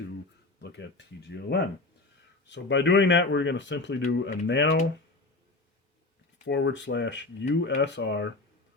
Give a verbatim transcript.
to look at T G O M. So by doing that, we're going to simply do a nano forward slash U S R